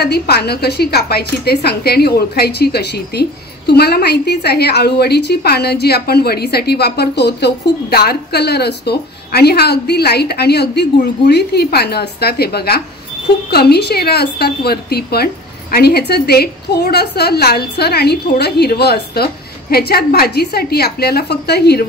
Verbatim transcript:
आधी पानं कशी कापायची ते सांगते आणि ओळखायची कशी ती. तुम्हाला माहितीच आहे आळूवडीची पानं जी आपण वडीसाठी वापरतो तो खूप डार्क कलर असतो आणि हा अगदी लाईट आणि अगदी गुळगुळीत ही पानं असतात. हे बघा खूप कमी शेरा असतात वरती पण, आणि ह्याचं देठ थोडंसं लालसर आणि थोडं हिरवं असतं. ह्याच्यात भाजीसाठी आपल्याला फक्त हिरवं